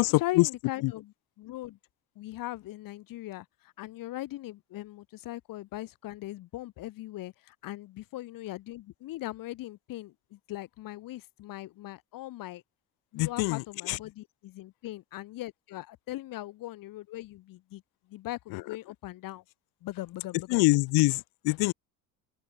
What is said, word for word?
Especially in supposed the to kind be. of road we have in Nigeria, and you're riding a, a motorcycle or a bicycle, and there's bump everywhere, and before you know, you're doing me that I'm already in pain. It's like my waist, my my all my The lower thing, part of my body is in pain, and yet you are telling me I will go on a road where you be the the bike will be going up and down, bagam bagam the thing bagam. is this. The thing.